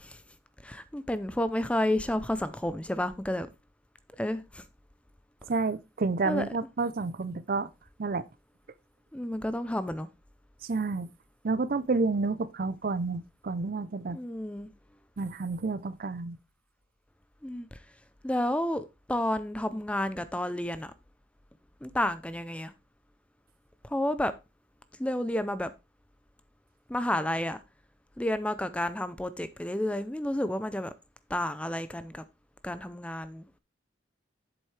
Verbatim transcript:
มันเป็นพวกไม่ค่อยชอบเข้าสังคมใช่ปะมันก็แบบเออใช่ถึงจะไม่ชอบเข้าสังคมแต่ก็นั่นแหละมันก็ต้องทำอ่ะเนาะใช่เราก็ต้องไปเรียนรู้กับเขาก่อนไงก่อนที่เราจะแบบมาทำที่เราต้องการแล้วตอนทำงานกับตอนเรียนอ่ะมันต่างกันยังไงอ่ะเพราะว่าแบบเร็วเรียนมาแบบมหาลัยอ่ะเรียนมากับการทำโปรเจกต์ไปเรื่อยๆไม่รู้สึกว่ามันจะแบบต่างอะไรกันกับการทำงาน